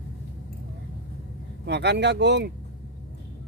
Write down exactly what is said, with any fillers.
Makan nggak, Gung?